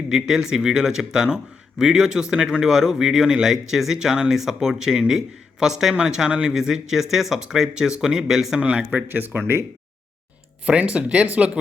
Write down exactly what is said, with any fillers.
Details ఈ వీడియోలో చెప్తాను. వీడియో చూస్తున్నటువంటి వారు వీడియోని లైక్ చేసి ఛానల్ని సపోర్ట్ చేయండి. ఫస్ట్ టైం మన ఛానల్ని విజిట్ చేస్తే సబ్స్క్రైబ్ చేసుకొని బెల్ సింబల్ని యాక్టివేట్ చేసుకోండి. ఫ్రెండ్స్, డీటెయిల్స్లోకి